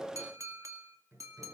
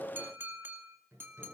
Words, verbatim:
(no speech)